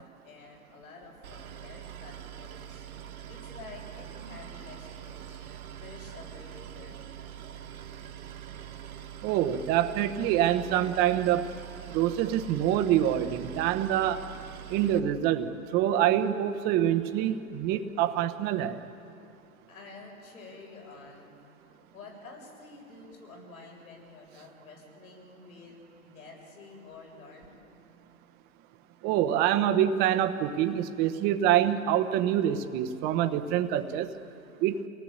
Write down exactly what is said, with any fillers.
and a lot of uh, hair platforms. It's like any happiness emotion. There's a way later. Oh, definitely, and sometimes the process is more rewarding than the end result. So I hope so eventually need a functional hair. I'll cheer you on. What else do you do to unwind when you're not wrestling with Netsi or Darn? Oh, I am a big fan of cooking, especially trying out a new recipes from a different cultures. It